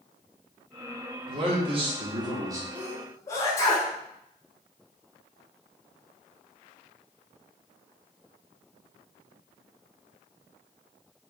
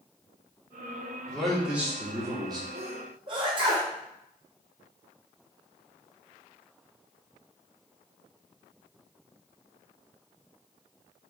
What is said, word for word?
Behind this, the river was